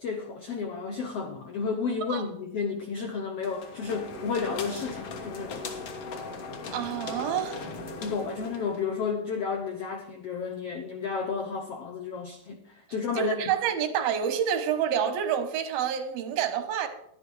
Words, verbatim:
借口趁你玩游戏很忙，就会故意问你一些你平时可能没有，就是不会聊的事情，就是啊，你懂吗？就是那种，比如说就聊你的家庭，比如说你你们家有多少套房子这种事情，就专门在。就是他在你打游戏的时候聊这种非常敏感的话